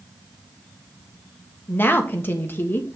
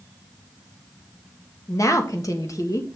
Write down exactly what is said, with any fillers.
Now, continued he,